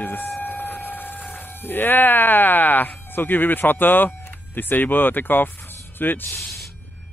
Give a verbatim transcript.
Jesus. Yeah! So give it a throttle, disable, take off, switch.